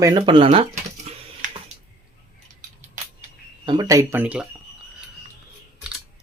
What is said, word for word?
இப்போ என்ன பண்ணலான்னா நம்ம டைட் பண்ணிக்கலாம்.